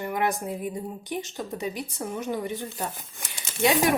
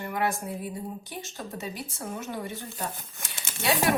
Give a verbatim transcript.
разные виды муки, чтобы добиться нужного результата. Я беру